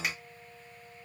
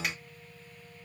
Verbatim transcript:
(no speech)